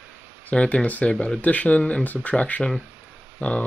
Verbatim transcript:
Is there anything to say about addition and subtraction? Um,